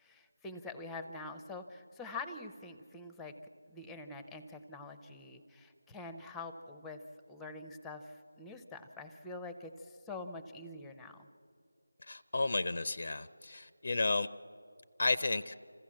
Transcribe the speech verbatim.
things that we have now. So so how do you think things like the internet and technology can help with learning stuff, new stuff? I feel like it's so much easier now. Oh my goodness, yeah. You know, I think.